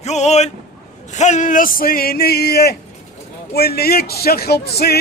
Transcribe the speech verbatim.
قول خلي صينية واللي يكشخ بصينية.